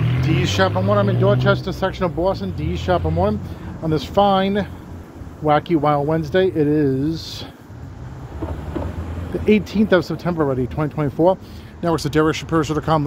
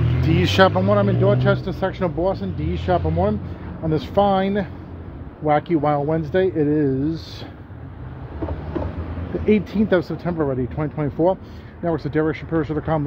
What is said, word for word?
D sharp on one. I'm in Dorchester section of Boston. D sharp on one on this fine, wacky, wild Wednesday. It is the eighteenth of September already, twenty twenty-four. Networks at Derek Shapiro dot com.